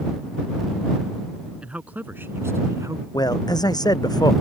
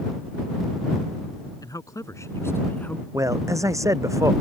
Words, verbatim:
And how clever she used to be. How... Well, as I said before,